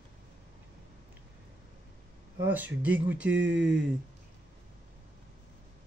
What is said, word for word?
Ah, je suis dégoûté.